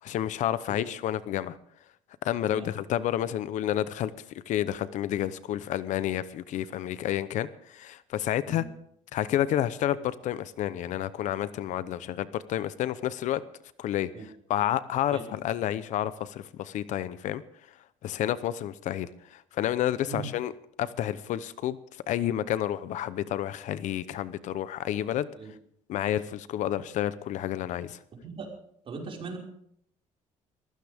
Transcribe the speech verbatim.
عشان مش هعرف اعيش وانا في جامعه. اما لو اه. دخلتها بره، مثلا نقول ان انا دخلت في يوكي، دخلت ميديكال سكول في المانيا، في يوكي، في امريكا، ايا كان، فساعتها ه- كده كده هشتغل بارت تايم اسنان. يعني انا هكون عملت المعادله وشغال بارت تايم اسنان وفي نفس الوقت في الكليه، مم. فهعرف على ايوه. الاقل اعيش، هعرف اصرف بسيطه يعني، فاهم؟ بس هنا في مصر مستحيل. فناوي ان انا ادرس مم. عشان افتح الفول سكوب في اي مكان اروح بقى. حبيت اروح الخليج، حبيت اروح اي بلد، ايوه. معايا الفول سكوب اقدر اشتغل كل حاجه اللي انا عايزها. طب انت طب انت اشمعنى